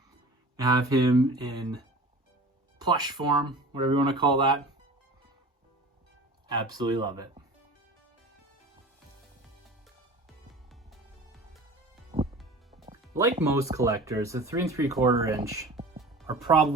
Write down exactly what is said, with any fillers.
I have him in plush form, whatever you want to call that. Absolutely love it. Like most collectors, the three and three quarter inch are probably